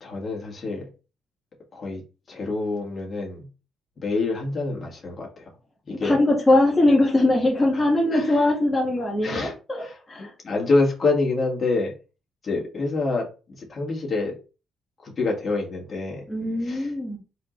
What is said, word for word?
저는 사실 거의 제로 음료는 매일 한 잔은 마시는 것 같아요. 이게 단 거 좋아하시는 거잖아요. 그럼 다는 거 좋아하신다는 거 아니에요? 안 좋은 습관이긴 한데 이제 회사 이제 탕비실에 구비가 되어 있는데 음.